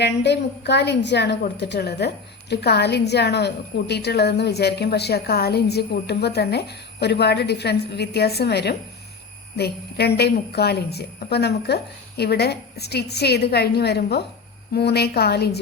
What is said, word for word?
രണ്ടേ മുക്കാൽ ഇഞ്ചാണ് കൊടുത്തിട്ടുള്ളത്. ഒരു കാലിഞ്ചാണോ കൂട്ടിയിട്ടുള്ളതെന്ന് വിചാരിക്കും, പക്ഷെ ആ കാലിഞ്ച് കൂട്ടുമ്പോൾ തന്നെ ഒരുപാട് ഡിഫറൻസ് വ്യത്യാസം വരും. ദേ രണ്ടേ മുക്കാൽ ഇഞ്ച്. അപ്പോൾ നമുക്ക് ഇവിടെ സ്റ്റിച്ച് ചെയ്ത് കഴിഞ്ഞ് വരുമ്പോൾ മൂന്നേ കാലിഞ്ച്